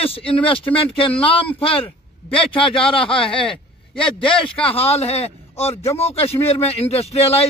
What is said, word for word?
इस इन्वेस्टमेंट के नाम पर बेचा जा रहा है। ये देश का हाल है और जम्मू कश्मीर में इंडस्ट्रियलाइज